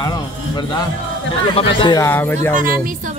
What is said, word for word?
Claro, ¿verdad? Sí, ah, me diablo.